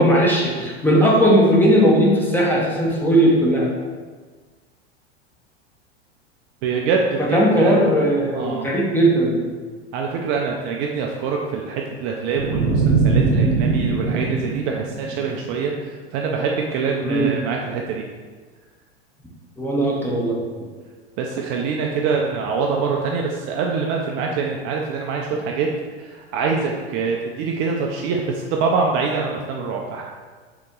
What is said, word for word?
معلش من اقوى المخرجين الموجودين في الساحه اساسا في هوليوود كلها. بجد فكان قرار اه غريب جدا. على فكره انا بتعجبني افكارك في حته الافلام والمسلسلات الاجنبي والحاجات اللي زي دي، بحسها شبه شويه، فانا بحب الكلام آه، معاك في الحته دي. وانا اكتر والله. بس خلينا كده نعوضها مره تانية، بس قبل ما اقفل معاك لان عارف ان انا معايا شويه حاجات عايزك آه، تديلي كده ترشيح، بس ده طبعا بعيدا عن افلام الرعب.